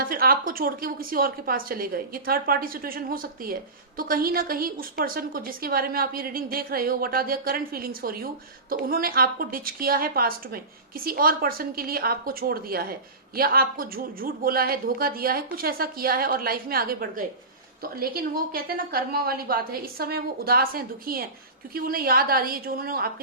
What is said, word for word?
फिर आपको छोड़ के वो किसी और के पास चले गए, ये थर्ड पार्टी सिचुएशन हो सकती है। तो कहीं ना कहीं उस पर्सन को जिसके बारे में आप ये रीडिंग देख रहे हो, what are their current feelings for you, तो उन्होंने आपको डिच किया है पास्ट में, किसी और पर्सन के लिए आपको छोड़ दिया है, या आपको झूठ बोला है, धोखा दिया है, कुछ ऐसा किया है और लाइफ में आगे बढ़ गए। तो लेकिन वो कहते हैं ना, कर्मा वाली बात है, इस समय वो उदास हैं, दुखी हैं, क्योंकि उन्हें याद आ रही है जो उन्होंने आपके